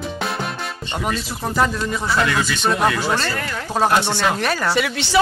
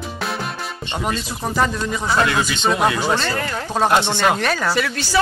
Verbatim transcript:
On est tout content de venir rejoindre un petit peu le parc Beaujolais pour leur randonnée annuelle. C'est le buisson.